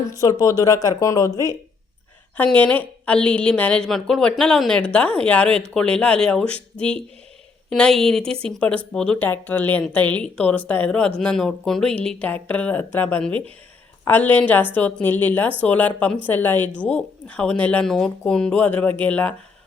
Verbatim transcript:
ಸ್ವಲ್ಪ ದೂರ ಕರ್ಕೊಂಡು ಹೋದ್ವಿ. ಹಾಗೇ ಅಲ್ಲಿ ಇಲ್ಲಿ ಮ್ಯಾನೇಜ್ ಮಾಡ್ಕೊಂಡು ಒಟ್ಟಿನಲ್ಲಿ ಅವ್ನು ನಡೆದ, ಯಾರೂ ಎತ್ಕೊಳ್ಳಿಲ್ಲ. ಅಲ್ಲಿ ಔಷಧಿನ ಈ ರೀತಿ ಸಿಂಪಡಿಸ್ಬೋದು ಟ್ಯಾಕ್ಟ್ರಲ್ಲಿ ಅಂತ ಹೇಳಿ ತೋರಿಸ್ತಾಯಿದ್ರು. ಅದನ್ನು ನೋಡಿಕೊಂಡು ಇಲ್ಲಿ ಟ್ಯಾಕ್ಟರ್ ಹತ್ರ ಬಂದ್ವಿ. ಅಲ್ಲೇನು ಜಾಸ್ತಿ ಹೊತ್ತು ನಿಲ್ಲಿಲ್ಲ. ಸೋಲಾರ್ ಪಂಪ್ಸ್ ಎಲ್ಲ ಇದ್ವು, ಅವನ್ನೆಲ್ಲ ನೋಡಿಕೊಂಡು ಅದ್ರ ಬಗ್ಗೆ ಎಲ್ಲ